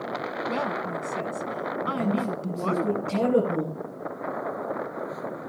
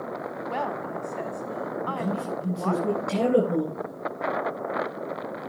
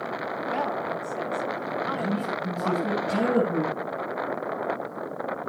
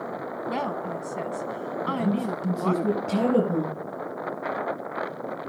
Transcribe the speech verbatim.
Well, he says, I mean, what would terrible.